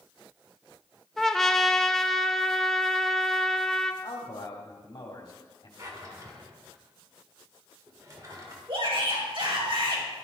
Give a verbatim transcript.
I'll go out with the mower.